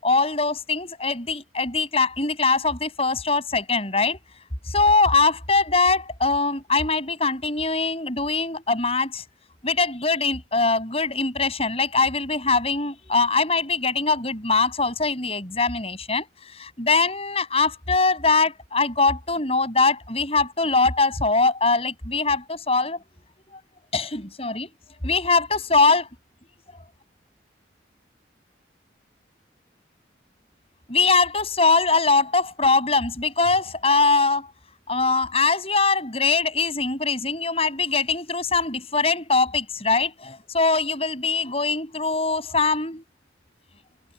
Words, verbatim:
all those things at the at the cla- in the class of the first or second, right? So after that, um, I might be continuing doing a maths with a good in, uh, good impression, like I will be having uh, I might be getting a good marks also in the examination. Then after that, I got to know that we have to lot us all uh, like we have to solve sorry, we have to solve we have to solve a lot of problems, because uh, uh, as your grade is increasing, you might be getting through some different topics, right? So you will be going through some